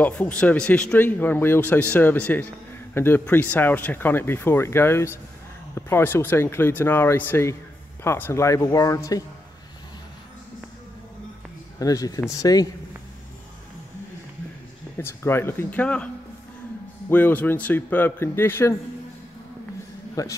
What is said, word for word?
Got full service history, and we also service it and do a pre-sales check on it before it goes. The price also includes an R A C parts and labour warranty. And as you can see, it's a great looking car. Wheels are in superb condition. Let's